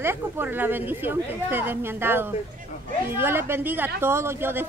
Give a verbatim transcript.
Agradezco por la bendición que ustedes me han dado. Y Dios les bendiga a todos. Yo